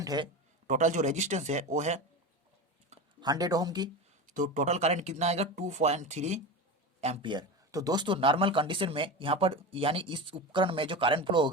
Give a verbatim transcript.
है, टोटल जो रेजिस्टेंस है वो है हंड्रेड ओम की, तो टोटल करंट कितना आएगा टू पॉइंट थ्री एम्पियर। तो दोस्तों नॉर्मल कंडीशन में यहाँ पर यानी इस उपकरण में जो करंट फ्लो होगा